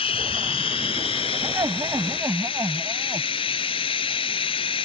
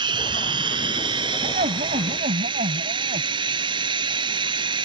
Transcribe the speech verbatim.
(no speech)